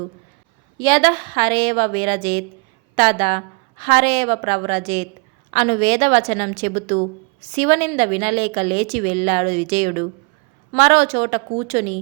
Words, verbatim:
యద హరేవ విరజేత్ తదా హరేవ ప్రవ్రజేత్ అను వేదవచనం చెబుతూ శివనింద వినలేక లేచి వెళ్ళాడు విజయుడు. మరో చోట కూర్చొని